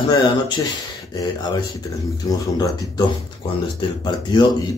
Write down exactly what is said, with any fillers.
nueve de la noche, eh, a ver si transmitimos un ratito cuando esté el partido y